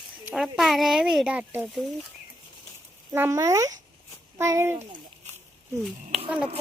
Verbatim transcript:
നമ്മളെ പഴയ വീടാട്ടത് നമ്മളെ പഴയ വീട്